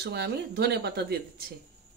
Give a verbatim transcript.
সময় আমি ধনে পাতা দিয়ে দিচ্ছি।